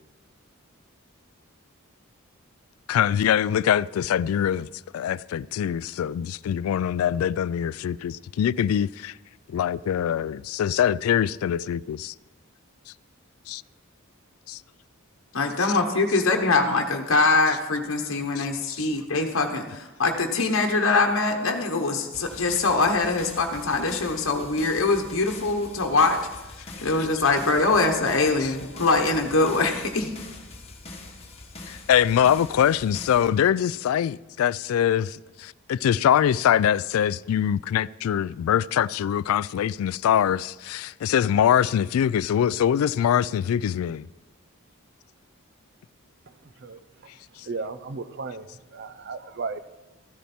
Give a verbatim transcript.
Kind of, you gotta look at the sidereal aspect too. So just because you're born on that, that doesn't mean you're futurist. You could be like uh, Sagittarius still a futurist. Like them motherfuckers, they be having like a God frequency when they speak. They fucking like the teenager that I met. That nigga was just so ahead of his fucking time. That shit was so weird. It was beautiful to watch. It was just like, bro, your ass an alien, like in a good way. Hey Mo, I have a question. So there's a site that says it's an astrology site that says you connect your birth chart to real constellation, the stars. It says Mars and the Fucus. So what? So what does Mars and the Fucus mean? Yeah, I'm with Plain. I, I, like